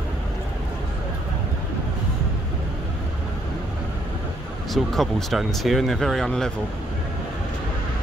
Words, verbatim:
It's all cobblestones here and they're very unlevel.